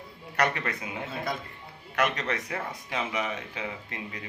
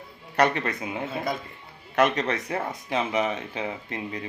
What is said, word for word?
কালকে পাইছেন না? কালকে কালকে পাইছে, আজকে আমরা এটা পিন বেরিয়ে